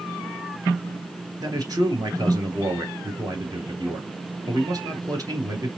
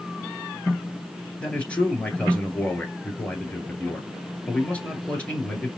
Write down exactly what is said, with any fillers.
"That is true, my cousin of Warwick," replied the Duke of York, "but we must not force England if